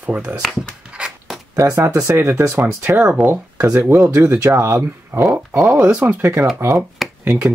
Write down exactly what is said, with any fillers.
for this. That's not to say that this one's terrible, because it will do the job. Oh, oh, this one's picking up. Oh, and can